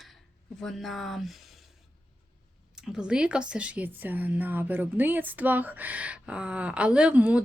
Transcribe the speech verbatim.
вона велика, все шиється на виробництвах, але в